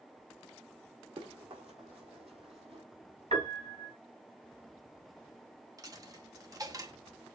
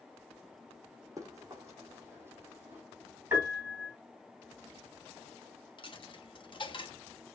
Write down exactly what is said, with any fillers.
(no speech)